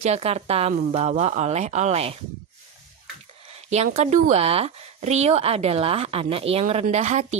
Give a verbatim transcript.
Jakarta membawa oleh-oleh. Yang kedua, Rio adalah anak yang rendah hati.